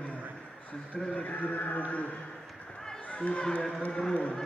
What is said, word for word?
Central di Giro Sufri and Monroe.